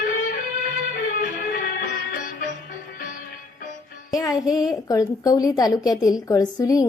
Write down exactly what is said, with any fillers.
हे आहे कणकवली तालुक्यातील कळसुली